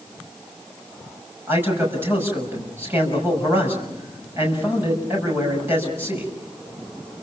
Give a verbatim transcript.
I took up the telescope and scanned the whole horizon, and found it everywhere a desert sea.